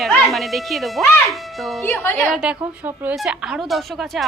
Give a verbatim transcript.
মানে দেখিয়ে দেবো। তো এরা দেখো সব রয়েছে, আরো দর্শক আছে।